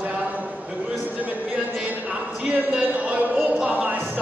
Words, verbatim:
Begrüßen Sie mit mir den amtierenden Europameister.